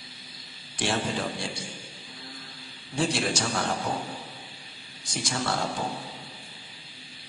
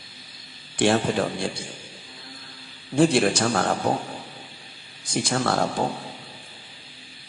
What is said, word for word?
တရားဖတ်တော့မြတ်ပြည်မြတ်ပြည်တော့ချမ်းသာတာပေါ့စိတ်ချမ်းသာတာပေါ့